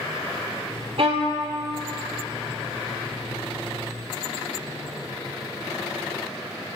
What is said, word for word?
(no speech)